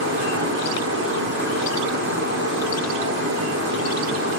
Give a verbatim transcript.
(no speech)